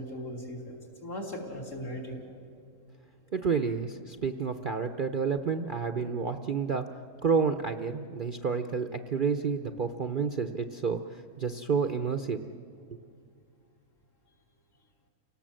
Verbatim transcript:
overseas. It's, it's a masterclass in writing. It really is. Speaking of character development, I have been watching The Crown again. The historical accuracy, the performances, it's so just so immersive.